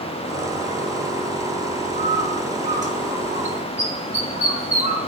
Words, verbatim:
(no speech)